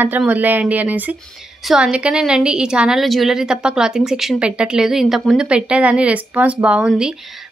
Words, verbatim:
మాత్రం వదిలేయండి అనేసి. సో అందుకనేనండి ఈ ఛానల్లో జ్యువెలరీ తప్ప క్లాతింగ్ సెక్షన్ పెట్టట్లేదు. ఇంతకుముందు పెట్టేదాన్ని, రెస్పాన్స్ బాగుంది.